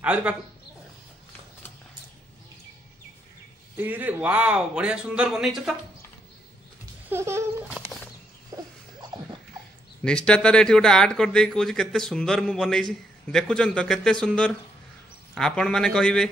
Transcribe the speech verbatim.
आउरी पाक इरे वाओ बढ़िया सुंदर बनई छ त निष्ठा तार एठी गोटे आर्ट कर दे कहूँ केते सुंदर मु बनई छी देखुचन तो केते सुंदर आपण माने कहिबे।